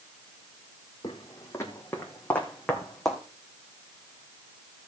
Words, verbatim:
(no speech)